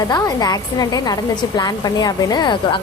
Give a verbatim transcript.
அதான் இந்த ஆக்சிடென்ட்டே நடந்துச்சு பிளான் பண்ணி அப்படின்னு